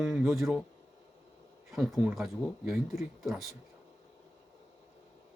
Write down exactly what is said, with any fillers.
묘지로 향품을 가지고 여인들이 떠났습니다.